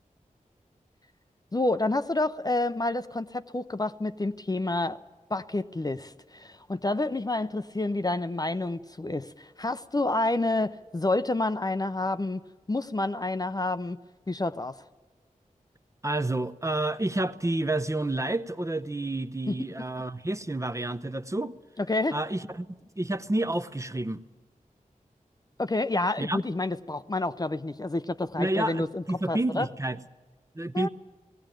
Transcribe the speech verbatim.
So, dann hast du doch äh, mal das Konzept hochgebracht mit dem Thema Bucketlist. Und da würde mich mal interessieren, wie deine Meinung zu ist. Hast du eine? Sollte man eine haben? Muss man eine haben? Wie schaut's aus? Also, äh, ich habe die Version Lite oder die, die äh, Häschen-Variante dazu. Okay. Äh, ich ich habe es nie aufgeschrieben. Okay, ja, Ja, gut, ich meine, das braucht man auch, glaube ich, nicht. Also ich glaube, das reicht ja, naja, wenn du es im die Kopf hast, oder? Verbindlichkeit.